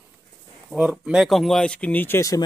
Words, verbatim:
और मैं कहूँगा इसके नीचे से